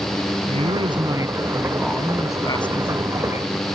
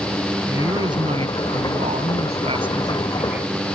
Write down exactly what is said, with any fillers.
Management and performance last effective.